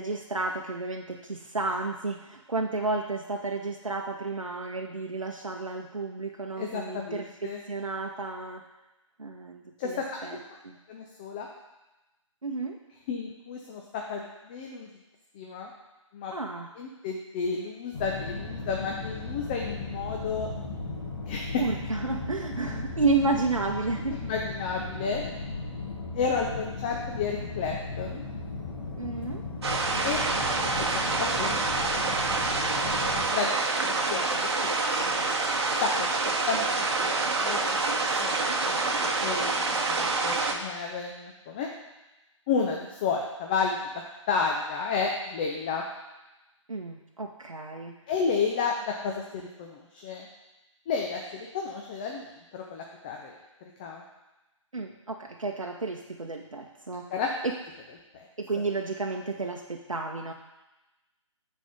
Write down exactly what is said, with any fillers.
registrata, che ovviamente chissà, anzi quante volte è stata registrata prima magari di rilasciarla al pubblico, no? Quindi Esattamente. perfezionata eh, in tutti C'è gli stata aspetti. un'occasione sola Mhm. in cui sono stata delusissima, ma Ah, veramente delusa, delusa, ma delusa in un modo urca, inimmaginabile. inimmaginabile. Ero al concerto di Eric Clapton Mm. e c'era stato un la descrizione che è stata esattamente molto come uno dei suoi cavalli di battaglia è Leila. Mm, ok. E Leila da cosa si riconosce? Leila si riconosce dall'intro con la chitarra elettrica, Mm, ok, che è caratteristico del pezzo. E, caratteristico del e pezzo. quindi logicamente te l'aspettavi, no?